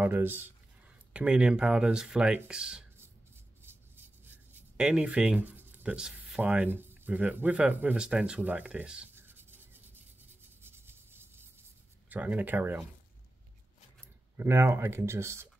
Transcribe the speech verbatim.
powders, chameleon powders, flakes, anything that's fine with a with a with a stencil like this. So I'm going to carry on. Now I can just